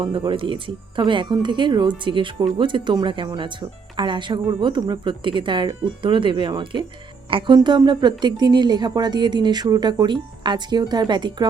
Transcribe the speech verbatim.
বন্ধ করে দিয়েছি। তবে এখন থেকে রোজ জিজ্ঞেস করব যে তোমরা কেমন আছো, আর আশা করব তোমরা প্রত্যেকে তার উত্তরও দেবে আমাকে। এখন তো আমরা প্রত্যেক দিনই লেখাপড়া দিয়ে দিনের শুরুটা করি, আজকেও তার ব্যতিক্রম